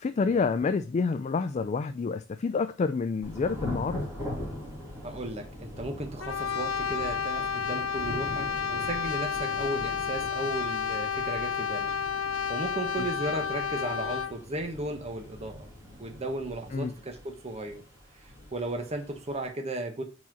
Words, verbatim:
في طريقة أمارس بيها الملاحظة لوحدي وأستفيد أكتر من زيارة المعارض؟ هاقول لك، أنت ممكن تخصص وقت كده تقف قدام كل لوحة وسجل لنفسك أول إحساس، أول فكرة جات في بالك، وممكن كل زيارة تركز على عنصر زي اللون أو الإضاءة وتدون ملاحظات امم في كشكول صغير، ولو رسمت بسرعة كده جزء